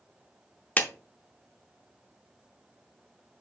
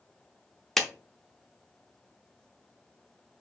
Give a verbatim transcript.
(no speech)